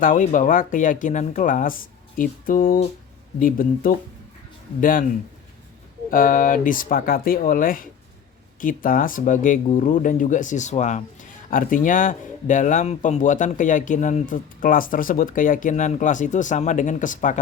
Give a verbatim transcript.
Ketahui bahwa keyakinan kelas itu dibentuk dan uh, disepakati oleh kita sebagai guru dan juga siswa. Artinya dalam pembuatan keyakinan kelas tersebut, keyakinan kelas itu sama dengan kesepakatan